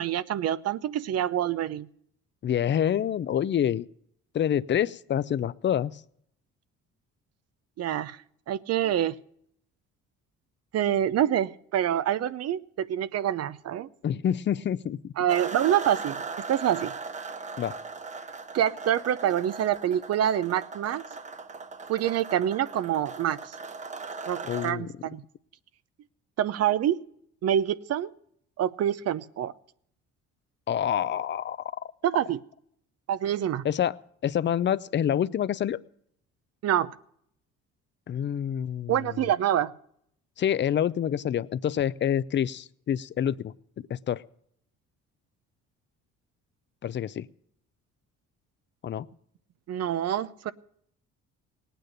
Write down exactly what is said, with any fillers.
haya cambiado tanto que sería Wolverine. Bien, oye, tres de tres, estás haciendo todas. Ya, hay que, te- no sé, pero algo en mí te tiene que ganar, ¿sabes? A ver, vamos a fácil. Esta es fácil. Va. ¿Qué actor protagoniza la película de Mad Max, Fury en el camino como Max? Rock Uh, ¿Tom Hardy, Mel Gibson o Chris Hemsworth? oh, Está fácil, facilísima. Esa, esa Mad Max es la última que salió. No, bueno, sí, Mm, la nueva. sí, es la última que salió. Entonces es Chris, Chris, el último, es Thor. Parece que sí, ¿o no? No, fue